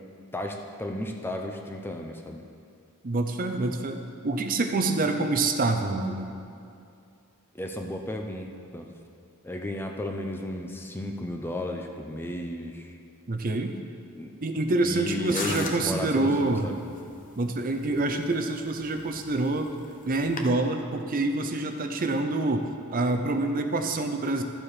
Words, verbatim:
tá estabilizando estável os trinta anos, sabe? Bota fé, bota fé. O que que você considera como estável, mano? Essa é uma boa pergunta. É ganhar pelo menos uns cinco mil dólares por mês. Ok. E interessante que E você é já isso, morar tranquilo, sabe? considerou. Bota fé. Eu acho interessante que você já considerou ganhar em dólar, porque aí você já está tirando o problema da equação do Brasil.